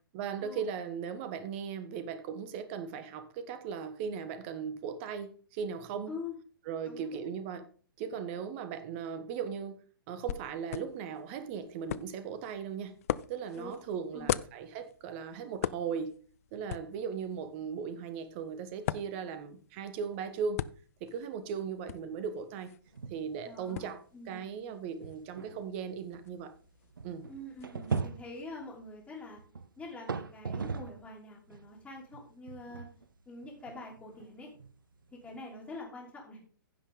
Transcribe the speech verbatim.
Và đôi khi là nếu mà bạn nghe thì bạn cũng sẽ cần phải học cái cách là khi nào bạn cần vỗ tay, khi nào Ơ, không, rồi kiểu, kiểu như vậy. Chứ còn nếu mà bạn, ờ ví dụ như, ờ, không phải là lúc nào hết nhạc thì mình cũng sẽ vỗ tay đâu nha. Tức là Ừm, nó thường là ừm. phải hết, gọi là, hết một hồi, tức là ví dụ như một buổi hòa nhạc thường người ta sẽ chia ra làm hai chương, ba chương, thì cứ hết một chương như vậy thì mình mới được vỗ tay, thì để tôn Đó, trọng ừm. cái, a, việc trong cái không gian im lặng như vậy. Ừm. Ừm, ừm, ừm, mình thấy, ơ, mọi người rất là nhất là mấy cái buổi hòa nhạc mà nó trang trọng như, ơ, những cái bài cổ điển ấy, thì cái này nó rất là quan trọng này.